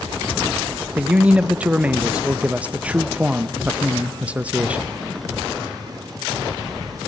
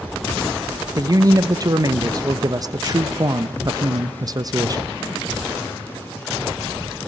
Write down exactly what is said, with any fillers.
The union of the two remainders will give us the true form of human association.